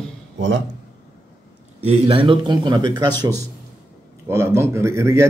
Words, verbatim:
Voilà. Et il a un autre compte qu'on appelle Crashos. Voilà, donc regardez.